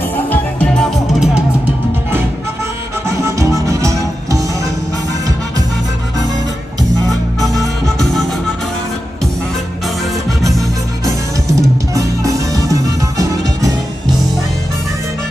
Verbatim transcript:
(no speech)